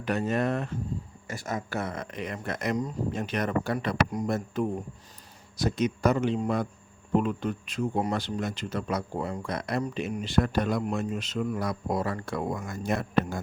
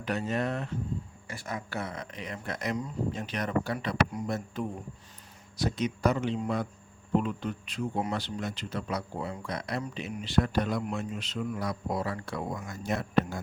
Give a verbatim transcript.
adanya S A K U M K M yang diharapkan dapat membantu sekitar lima puluh tujuh koma sembilan juta pelaku U M K M di Indonesia dalam menyusun laporan keuangannya dengan